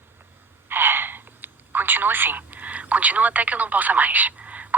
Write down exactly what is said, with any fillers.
É, continua assim. Continua até que eu não possa mais.